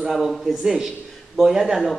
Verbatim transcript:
روانپزشک باید علاوه